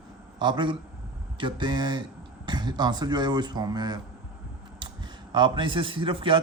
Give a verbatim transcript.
आपने कहते हैं आंसर जो है वो इस फॉर्म में आया। आपने इसे सिर्फ क्या